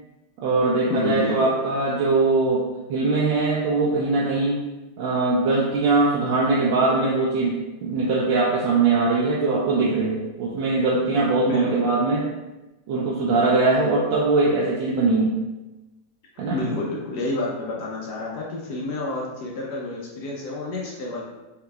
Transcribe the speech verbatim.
और देखा जाए तो हम्म। आपका जो फिल्में हैं तो वो कहीं ना कहीं अ, गलतियां सुधारने के बाद में वो चीज़ निकल के आपके सामने आ रही है जो आपको दिख रही है, उसमें गलतियां बहुत होने के बिल्कुल बाद में उनको सुधारा गया है और तब वो एक ऐसी चीज़ बनी है है ना। बिल्कुल बिल्कुल, यही बात मैं बताना चाह रहा था कि फिल्में और थिएटर का जो एक्सपीरियंस है वो नेक्स्ट लेवल है।